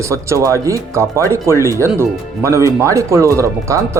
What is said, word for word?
ಸ್ವಚ್ಛವಾಗಿ ಕಾಪಾಡಿಕೊಳ್ಳಿ ಎಂದು ಮನವಿ ಮಾಡಿಕೊಳ್ಳುವುದರ ಮುಖಾಂತರ